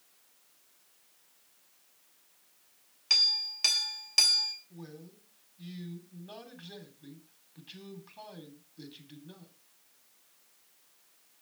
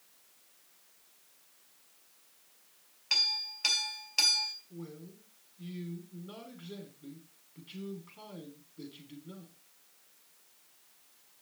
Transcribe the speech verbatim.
Well, you not exactly, but you implied that you did not.